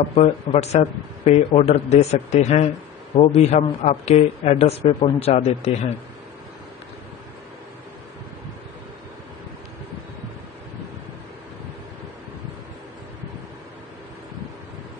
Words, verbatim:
आप व्हाट्सएप पे ऑर्डर दे सकते हैं, वो भी हम आपके एड्रेस पे पहुंचा देते हैं।